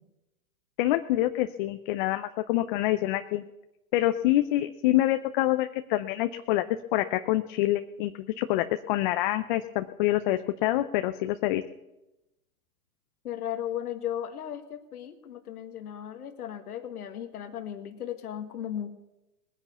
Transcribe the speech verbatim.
Tengo entendido que sí, que nada más fue como que una edición aquí, pero sí, sí, sí me había tocado ver que también hay chocolates por acá con chile, incluso chocolates con naranja, eso tampoco yo los había escuchado, pero sí los he visto. Qué raro. Bueno, yo la vez que fui, como te mencionaba, al restaurante de comida mexicana también vi que le echaban como